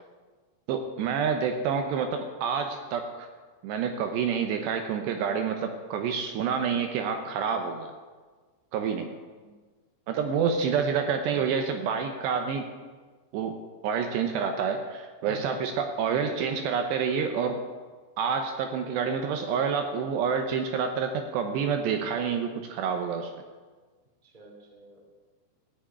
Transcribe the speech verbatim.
तो मैं देखता हूँ कि मतलब आज तक मैंने कभी नहीं देखा है कि उनके गाड़ी, मतलब कभी सुना नहीं है कि हाँ खराब होगा। कभी नहीं। मतलब वो सीधा सीधा कहते हैं कि भैया जैसे बाइक का आदमी वो ऑयल चेंज कराता है, वैसे आप इसका ऑयल चेंज कराते रहिए। और आज तक उनकी गाड़ी में तो बस ऑयल, आप वो ऑयल चेंज कराते रहते हैं, कभी मैं देखा ही नहीं कि कुछ खराब होगा उसमें। अच्छा अच्छा।